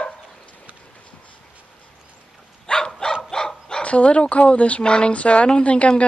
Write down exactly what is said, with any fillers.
It's a little cold this morning, so I don't think I'm going